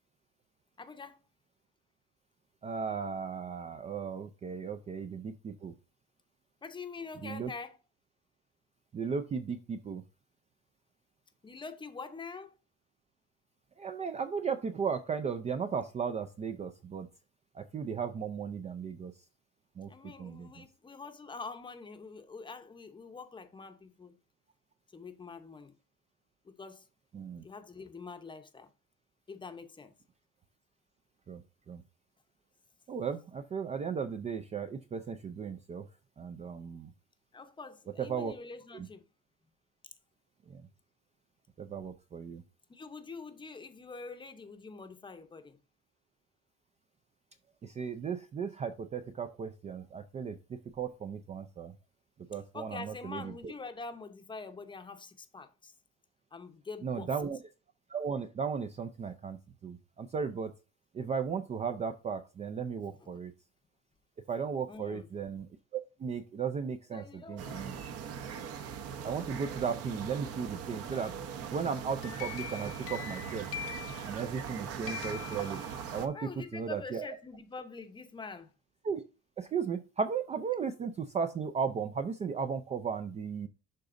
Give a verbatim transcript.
Abuja. Ah, oh, okay, okay. The big people, What do you mean? the Okay, low, okay. the low key big people. The Loki, what now? I mean, Abuja people are kind of they are not as loud as Lagos, but I feel they have more money than Lagos. I Most people in mean, we Lagos. we hustle our money. We we, act- we, we work like mad people to make mad money because Mm, you have to live the mad lifestyle. If that makes sense. true, true. Oh well, I feel at the end of the day, sure, each person should do himself, and um, Of course, whatever even in works for you, relationship, yeah, whatever works for you. you would you would you if you were a lady, would you modify your body? You see, this this hypothetical questions, I feel it's difficult for me to answer because one, Okay, I'm as a not a man, lady. would you rather modify your body and have six packs and get No, that one buffed? is that one that one is something I can't do. I'm sorry, but if I want to have that part, then let me work for it. If I don't work for it, Mm. then it doesn't make it doesn't make sense again to me. I want to go through that pain. Let me feel the pain so that when I'm out in public and I take off my shirt and everything is showing very clearly, I want Why would people you to know take off that, your yeah. shirt in the public, this man? Excuse me. Have you have you listened to Sas new album? Have you seen the album cover and the